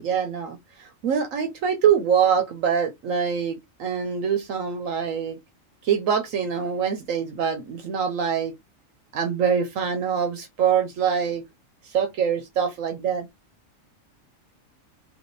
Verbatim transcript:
Yeah, no. Well, I try to walk, but like and do some like kickboxing on Wednesdays, but it's not like I'm very fan of sports like soccer stuff like that.